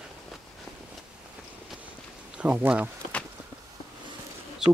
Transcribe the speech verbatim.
Oh wow.